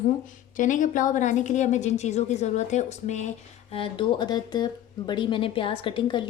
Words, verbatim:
हूँ। चने के पुलाव बनाने के लिए हमें जिन चीज़ों की ज़रूरत है उसमें दो अदद बड़ी मैंने प्याज कटिंग कर ली